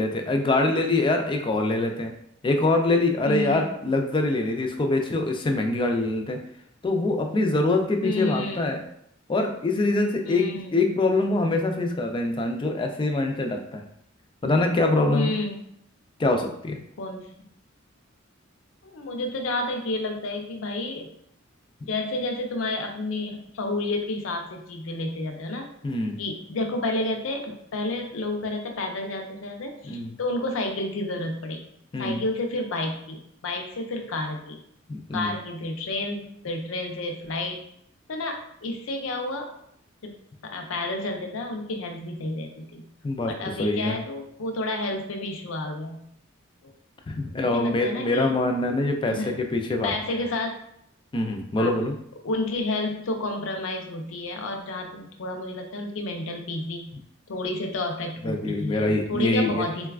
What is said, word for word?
लेते हैं। एक गाड़ी ले ली यार, एक और ले लेते हैं, एक और ले ली, अरे यार हम्म। लग्जरी ले ली थी, इसको बेच लो, इससे महंगी गाड़ी ले लेते हैं। तो वो अपनी जरूरत के पीछे भागता है। हम्म। और इस रीजन से एक हम्म। एक प्रॉब्लम को हमेशा फेस करता है इंसान जो ऐसे ही माइंड से रखता है। पता ना क्या प्रॉब्लम है, हम्म। क्या हो सकती है। कौन सी? मुझे तो जहां तक ये लगता है कि भाई, जैसे जैसे तुम्हारे अपनी सहूलियत के हिसाब से चीजें लेते जाते हो ना, हम्म। कि देखो पहले कहते, पहले लोग क्या रहते पैदल जाते जाते, हम्म। तो उनको साइकिल की जरूरत पड़ी, हम्म। साइकिल से फिर बाइक की, बाइक से फिर कार की, कार हम्म। की फिर ट्रेन, फिर ट्रेन से फ्लाइट। तो ना इससे क्या हुआ, जब पैदल चलते था उनकी हेल्थ भी सही रहती थी, बात बट तो अभी सही क्या है। है, तो वो थोड़ा हेल्थ में भी इशू आ गया। तो मुझे और लगता है मे, ना कि मेरा मानना है ना, ये पैसे के पीछे पैसे भागते के हैं। साथ, हम्म, हाँ, बोलो बोलो। उनकी हेल्थ तो कॉम्प्रोमाइज होती है, और जहाँ तक थोड़ा मुझे लगता है उनकी मेंटल पीस भी थोड़ी सी तो अफेक्ट होती ही है, मेरा थोड़ी क्या यही है। बहुत ही।